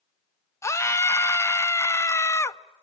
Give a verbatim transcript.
(no speech)